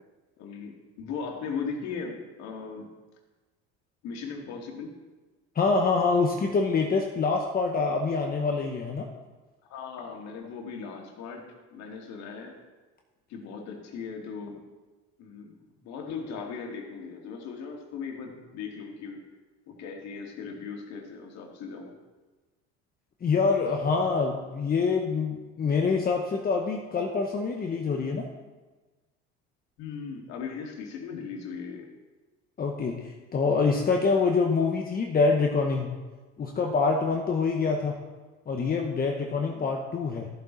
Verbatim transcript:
अम, वो आपने वो देखी है मिशन इम्पॉसिबल? हाँ हाँ हाँ, उसकी तो लेटेस्ट लास्ट पार्ट अभी आने वाला ही है ना। हाँ, मैंने वो अभी लास्ट पार्ट मैंने सुना है कि बहुत अच्छी है, तो हम्म, बहुत लोग जा भी रहे हैं देखने के लिए, तो मैं सोच रहा हूँ उसको भी एक बार देख लूँ कि वो कैसी है, उसके रिव्यूज कैसे हैं, उस हिसाब से जाऊँ। यार हाँ, ये मेरे हिसाब से तो अभी कल परसों में रिलीज हो रही है ना। हम्म अभी जस्ट रिसेंट में रिलीज हुई है ये। ओके, तो इसका क्या, वो जो मूवी थी डेड रिकॉर्डिंग, उसका पार्ट वन तो हो ही गया था, और ये डेड रिकॉर्डिंग पार्ट टू है।